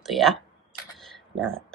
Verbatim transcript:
gitu ya. Nah,